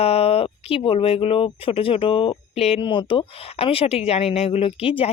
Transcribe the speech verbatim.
কি বলবো, এগুলো ছোট ছোট প্লেন মতো, আমি সঠিক জানি না এগুলো কি। যাই